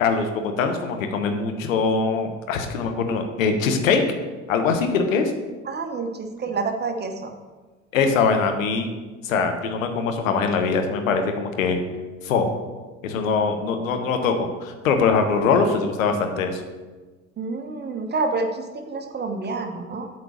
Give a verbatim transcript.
a los bogotanos como que comen mucho, es que no me acuerdo, eh, cheesecake, algo así creo que es. Ay, el cheesecake, la tarta de queso. Esa vaina a mí, o sea, yo no me como eso jamás en la vida, eso me parece como que fo, eso no, no, no, no lo toco. Pero por ejemplo, los rolos les gusta bastante eso. Mm, claro, pero el cheesecake no es colombiano, ¿no?